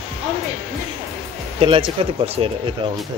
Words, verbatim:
त्यसलाई चाहिँ कति पर्छ यता हुन्छ